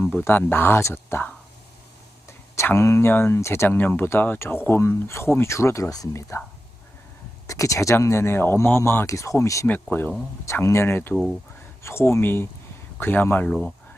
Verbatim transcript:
보다 나아졌다. 작년, 재작년보다 조금 소음이 줄어들었습니다. 특히 재작년에 어마어마하게 소음이 심했고요. 작년에도 소음이 그야말로